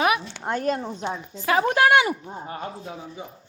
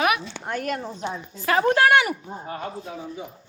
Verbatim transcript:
હા આયાનું ઝાડ છે સાબુદાણાનું હા સાબુદાણાનું જો